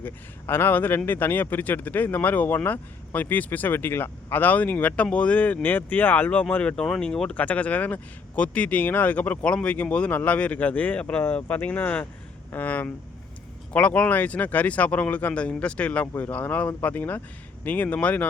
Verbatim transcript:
அதனால் வந்து ரெண்டையும் தனியாக பிரித்து எடுத்துகிட்டு இந்த மாதிரி ஒவ்வொன்றா கொஞ்சம் பீஸ் பீஸாக வெட்டிக்கலாம். அதாவது நீங்கள் வெட்டும் போது நேர்த்தியாக அல்வா மாதிரி வெட்டணும். நீங்கள் போட்டு கச்ச கச்ச கச்சன்னு கொத்திட்டிங்கன்னா அதுக்கப்புறம் குழம்பு வைக்கும்போது நல்லாவே இருக்காது. அப்புறம் பார்த்திங்கன்னா கொல குழம்பு ஆயிடுச்சுன்னா கறி சாப்பிட்றவங்களுக்கு அந்த இன்ட்ரெஸ்ட்டே இல்லாமல் போயிடும். அதனால் வந்து பார்த்திங்கன்னா நீங்கள் இந்த மாதிரி நான்